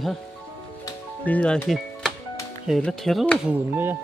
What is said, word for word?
Ha, đi ra khi thì nó thiếu rất là phùn bây giờ.